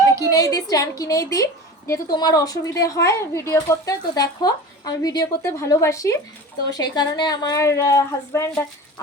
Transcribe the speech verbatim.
আমি কিনেই দিই, স্ট্যান্ড কিনেই দিই, যেহেতু তোমার অসুবিধে হয় ভিডিও করতে। তো দেখো আমি ভিডিও করতে ভালোবাসি, তো সেই কারণে আমার হাজব্যান্ড